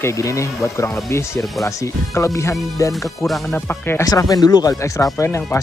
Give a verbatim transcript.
kayak gini nih buat kurang lebih sirkulasi. Kelebihan dan kekurangannya pakai extra fan dulu kali. Extra fan yang pas